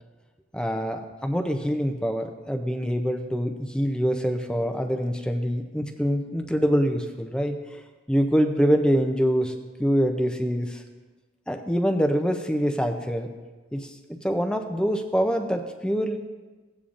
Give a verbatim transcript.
uh, about a healing power, uh, being able to heal yourself or other instantly, it's incre- incredible useful, right? You could prevent your injuries, cure a disease, uh, even the reverse serious accident. It's it's a one of those power that's pure